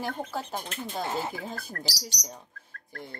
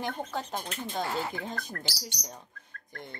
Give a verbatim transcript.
혹 같다고 생각 얘기를 하시는데 글쎄요. 그